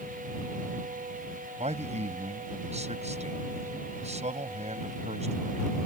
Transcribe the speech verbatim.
By the evening, in the sixth step, the subtle hand of Kirsten